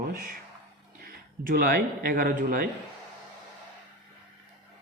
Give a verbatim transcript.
দশ জুলাই এগারো জুলাই